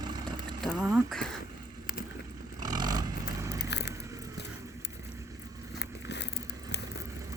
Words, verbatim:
Так, так.